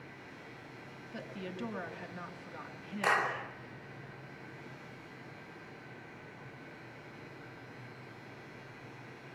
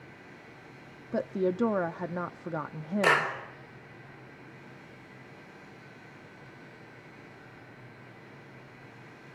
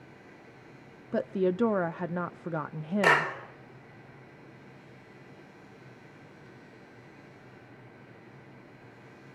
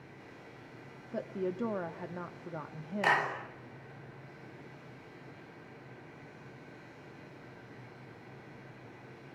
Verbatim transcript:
But Theodora had not forgotten him.